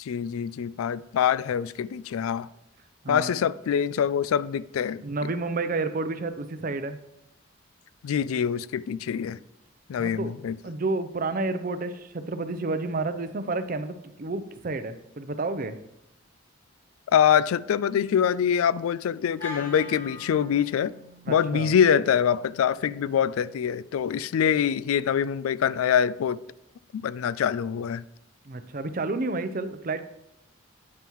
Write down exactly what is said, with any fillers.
जी, जी, जी, पहाड़ पहाड़ है उसके पीछे, हाँ। वहाँ से हाँ। सब प्लेन्स और वो सब दिखते हैं। नवी मुंबई का एयरपोर्ट भी शायद उसी साइड है। जी, जी, उसके पीछे ही है हाँ नवी तो मुंबई का। जो पुराना एयरपोर्ट है छत्रपति शिवाजी महाराज, तो इसमें फर्क क्या है, मतलब कि- वो किस साइड है, कुछ बताओगे? आ, छत्रपति शिवाजी आप बोल सकते हो कि मुंबई के बीचों बीच है। बहुत अच्छा। बिजी रहता है वहाँ पर, ट्रैफिक भी बहुत रहती है, तो इसलिए ही ये नवी मुंबई का नया एयरपोर्ट बनना चालू हुआ है। अच्छा, अभी चालू नहीं हुआ ये चल फ्लाइट?